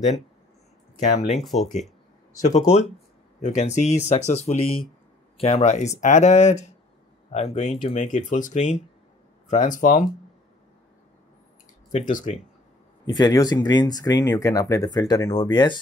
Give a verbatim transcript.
then CamLink four K. Super cool. You can see successfully camera is added. I'm going to make it full screen, transform, fit to screen. If you are using green screen, you can apply the filter in O B S.